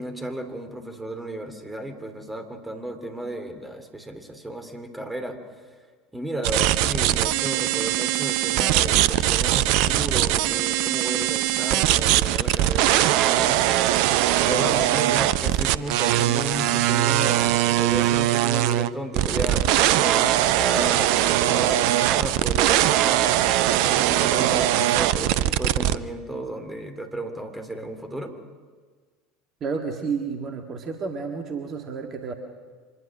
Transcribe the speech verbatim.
una charla con un profesor de la universidad y pues me estaba contando el tema de la especialización así en mi carrera. Y mira, la verdad que me hizo recordar mucho el tema de los planes a futuro, de cómo voy a organizar para terminar la carrera. Estoy como que en un donde voy a tipo de pensamientos donde te has preguntado qué hacer en un futuro. Claro que sí, y bueno, por cierto, me da mucho gusto saber que te va.